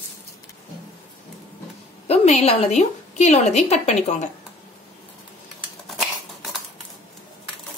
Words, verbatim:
இப்போ மேல உள்ளதையும் கீழே உள்ளதையும் கட் பண்ணிக்கோங்க.